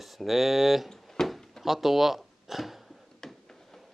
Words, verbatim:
ですね。あとは